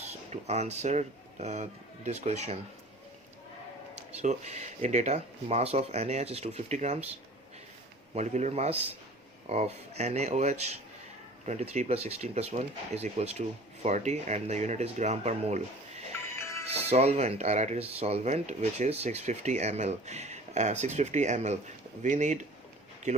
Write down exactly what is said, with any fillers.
to answer uh, this question. So in data, mass of NaH is two hundred fifty grams, molecular mass of NaOH twenty-three plus sixteen plus one is equals to forty, and the unit is gram per mole. Solvent, I write it as solvent, which is six hundred fifty milliliters. Uh, six hundred fifty milliliters. We need